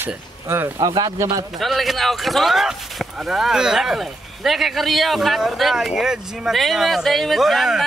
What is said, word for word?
औकात के बात चल, लेकिन औकात अरे देख ले, देख करिए औकात, देख ये जिम्मेदारी में